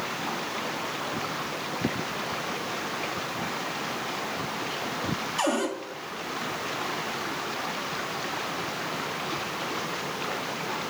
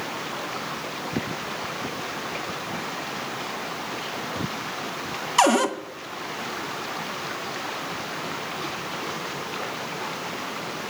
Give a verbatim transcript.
(no speech)